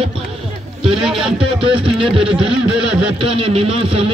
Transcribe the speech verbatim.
Ele cantou dois times de Diri Bola Vatani Niman